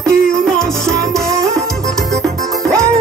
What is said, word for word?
E o nosso amor